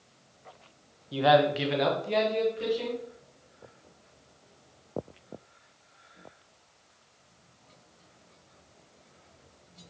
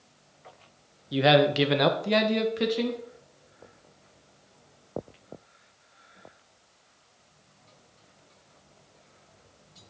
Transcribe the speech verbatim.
You haven't given up the idea of pitching?